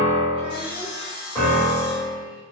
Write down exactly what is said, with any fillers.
(no speech)